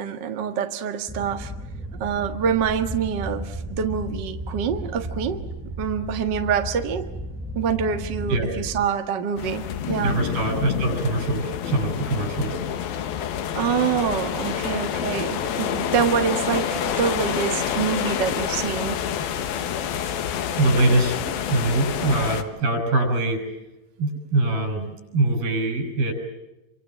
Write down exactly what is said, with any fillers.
and, and all that sort of stuff uh, reminds me of the movie Queen of Queen, um, Bohemian Rhapsody. Wonder if you Yeah, if you saw that movie. Yeah. never saw it. I saw the commercial, some of the commercials. Oh, okay, okay. Then what is like the latest movie that you've seen? The latest, uh, that would probably um, movie it